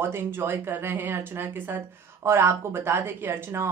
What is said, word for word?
बहुत एंजॉय कर रहे हैं अर्चना के साथ। और आपको बता दें कि अर्चना